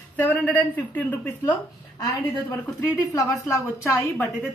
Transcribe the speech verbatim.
Seven hundred and fifteen rupees లో. And ఇది మనకు త్రీ డి ఫ్లవర్స్ లాగా వచ్చాయి. బట్ అయితే